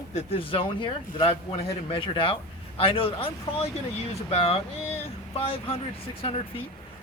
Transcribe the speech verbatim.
that this zone here that I went ahead and measured out, I know that I'm probably going to use about eh, five hundred, six hundred feet